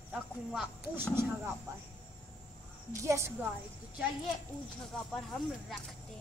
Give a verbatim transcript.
रखूँगा उस जगह पर। यस गाइस, तो चलिए उस जगह पर हम रखते हैं।